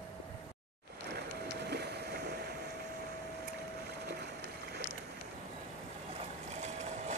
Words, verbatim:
(no speech)